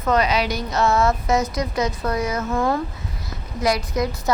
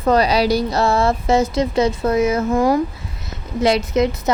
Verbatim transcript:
For adding a festive touch for your home. Let's get started.